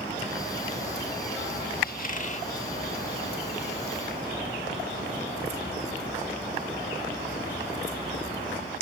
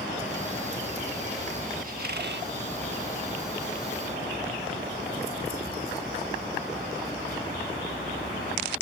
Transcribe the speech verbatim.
(no speech)